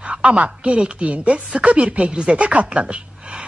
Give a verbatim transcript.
Ama gerektiğinde sıkı bir pehrize de katlanır.